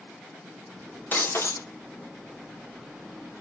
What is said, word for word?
(no speech)